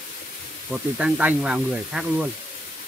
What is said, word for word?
có tí tanh tanh vào người khác luôn.